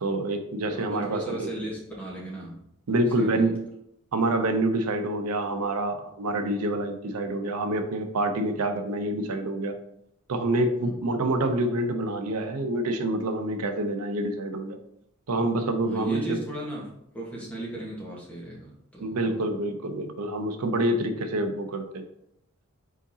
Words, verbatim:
तो एक जैसे तो हमारे एक पास उस तरह से लिस्ट बना लेंगे ना, बिल्कुल, उसी वेन बेस पर। हमारा वेन्यू डिसाइड हो गया, हमारा हमारा डीजे वाला डिसाइड हो गया, हमें अपनी पार्टी में क्या करना है ये डिसाइड हो गया। तो हमने एक मोटा मोटा ब्लूप्रिंट बना लिया है, इनविटेशन मतलब हमें कैसे देना है ये डिसाइड हो गया। तो हम बस अब हाँ, हम ये उसे, चीज़ थोड़ा ना प्रोफेशनली करेंगे तो और सही रहेगा तो। बिल्कुल बिल्कुल बिल्कुल हम उसको बड़े तरीके से वो करते हैं।